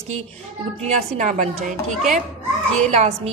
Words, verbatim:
की गुठलियाँ सी ना बन जाएं, ठीक है, ये लाजमी